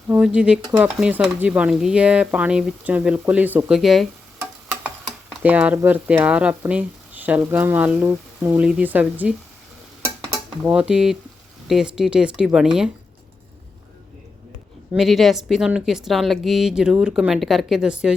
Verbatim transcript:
ਲਓ ਜੀ ਦੇਖੋ ਆਪਣੀ ਸਬਜ਼ੀ ਬਣ ਗਈ ਹੈ, ਪਾਣੀ ਵਿੱਚੋਂ ਬਿਲਕੁਲ ਹੀ ਸੁੱਕ ਗਿਆ ਹੈ। ਤਿਆਰ ਬਰ ਤਿਆਰ ਆਪਣੀ ਸ਼ਲਗਮ ਆਲੂ ਮੂਲੀ ਦੀ ਸਬਜ਼ੀ ਬਹੁਤ ਹੀ ਟੇਸਟੀ ਟੇਸਟੀ ਬਣੀ ਹੈ। ਮੇਰੀ ਰੈਸਪੀ ਤੁਹਾਨੂੰ ਕਿਸ ਤਰ੍ਹਾਂ ਲੱਗੀ ਜ਼ਰੂਰ ਕਮੈਂਟ ਕਰਕੇ ਦੱਸਿਓ।